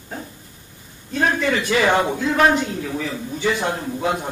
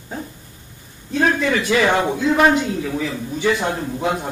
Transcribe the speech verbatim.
네? 이럴 때를 제외하고 일반적인 경우에 무죄사주, 무관사주